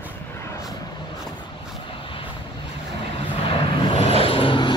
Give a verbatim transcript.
(no speech)